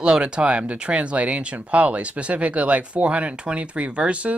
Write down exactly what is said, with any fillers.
load of time to translate ancient Pali, specifically like four hundred twenty-three verses.